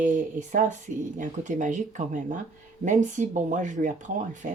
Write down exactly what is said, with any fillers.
Et, et ça, il y a un côté magique quand même, hein. Même si, bon, moi, je lui apprends à le faire.